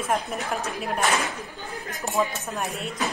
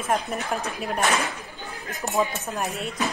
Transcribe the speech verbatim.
साथ मैंने कल चटनी बनाई थी, इसको बहुत पसंद आई है ये।